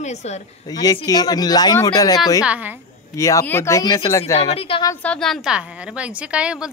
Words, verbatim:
ये line hotel है कोई, ये आपको देखने से लग जाएगा। सीतामढ़ी का हाल सब जानता है। अरे भाई इसे काहे